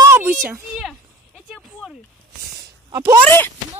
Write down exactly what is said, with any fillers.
Эти опоры. Опоры?